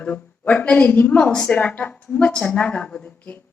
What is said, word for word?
ಒಟ್ಟಿನಲ್ಲಿ ನಿಮ್ಮ ಉಸಿರಾಟ ತುಂಬಾ ಚೆನ್ನಾಗಿ ಆಗೋದಕ್ಕೆ